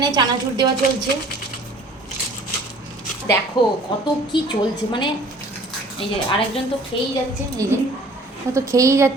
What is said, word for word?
চানাচুর দেওয়া চলছে, দেখো কত কি চলছে, মানে এই যে আরেকজন তো খেয়েই যাচ্ছে, এই যে তো খেয়েই যাচ্ছে।